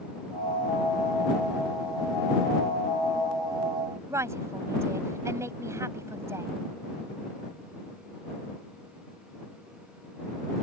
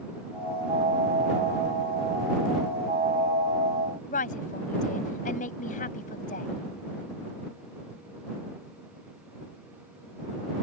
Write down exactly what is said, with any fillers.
Write it for me, dear, and make me happy for the day.